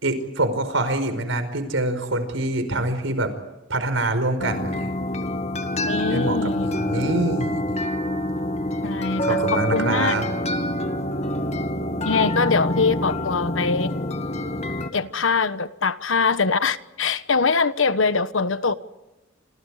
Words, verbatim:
อีกผมก็ขอให้อีกไม่นานพี่เจอคนที่ทำให้พี่แบบพัฒนาร่วมกันนี่ให้เหมาะกับพี่นี่ใช่ขอบค่ะคุณมากนะขอบคุณมากครับยังไงก็เดี๋ยวพี่ขอตัวไปเก็บผ้ากับตากผ้าเสร็จแล้วยังไม่ทันเก็บเลยเดี๋ยวฝนจะตก